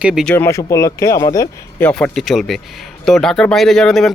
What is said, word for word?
বিজয় মাস উপলক্ষে আমাদের এই অফারটি চলবে। তো ঢাকার বাইরে যারা নেবেন